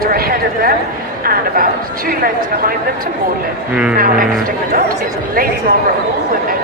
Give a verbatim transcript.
are ahead of them and about two lengths behind them to Magdalen. Mm. Now exiting the dot is Lady Marlborough Hall with